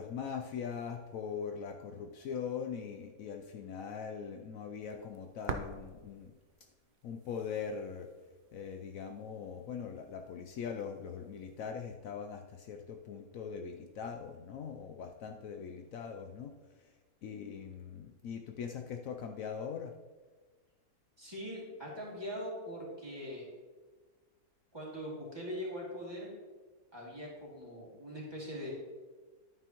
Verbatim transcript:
Mafia, por la corrupción y, y al final no había como tal un, un, un poder, eh, digamos, bueno, la, la policía, los, los militares estaban hasta cierto punto debilitados, ¿no? O bastante debilitados, ¿no? Y, ¿y tú piensas que esto ha cambiado ahora? Sí, ha cambiado porque cuando Bukele llegó al poder había como una especie de